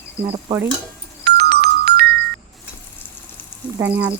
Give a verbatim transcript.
మిరప్పొడి, ధనియాల